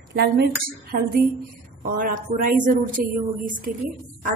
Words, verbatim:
लाल मिर्च, हल्दी और आपको राई ज़रूर चाहिए होगी इसके लिए।